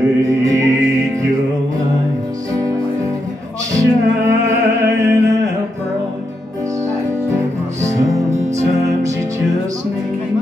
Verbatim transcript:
Make your lights shine out bright. Sometimes you just need